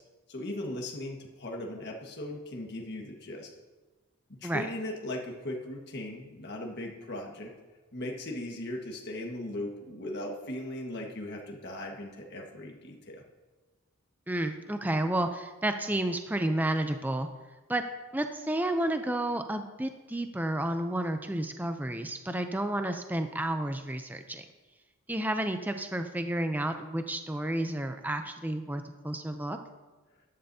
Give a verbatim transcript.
So even listening to part of an episode can give you the gist. Right. Treating it like a quick routine, not a big project, makes it easier to stay in the loop without feeling like you have to dive into every detail. Mm, okay, well, that seems pretty manageable. But let's say I want to go a bit deeper on one or two discoveries, but I don't want to spend hours researching. Do you have any tips for figuring out which stories are actually worth a closer look?